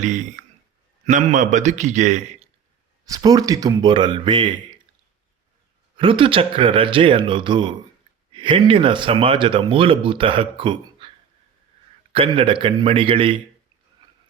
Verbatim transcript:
ನಮ್ಮ ಬದುಕಿಗೆ ಸ್ಫೂರ್ತಿ ತುಂಬೋರಲ್ವೇ. ಋತುಚಕ್ರ ರಜೆ ಅನ್ನೋದು ಹೆಣ್ಣಿನ ಸಮಾಜದ ಮೂಲಭೂತ ಹಕ್ಕು. ಕನ್ನಡ ಕಣ್ಮಣಿಗಳೇ,